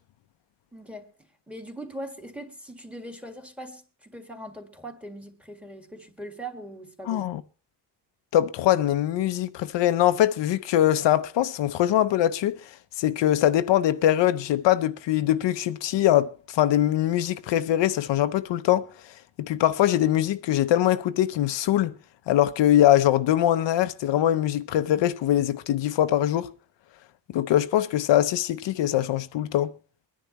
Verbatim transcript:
Ok. Mais du coup, toi, c'est- est-ce que t- si tu devais choisir, je sais pas si tu peux faire un top trois de tes musiques préférées, est-ce que tu peux le faire ou c'est pas possible? Oh. Top trois de mes musiques préférées. Non, en fait, vu que c'est un peu, je pense qu'on se rejoint un peu là-dessus, c'est que ça dépend des périodes. Je sais pas, depuis, depuis que je suis petit, un- enfin, des mu- musiques préférées, ça change un peu tout le temps. Et puis parfois, j'ai des musiques que j'ai tellement écoutées qui me saoulent, alors qu'il y a genre deux mois en arrière, c'était vraiment une musique préférée, je pouvais les écouter dix fois par jour. Donc euh, je pense que c'est assez cyclique et ça change tout le temps.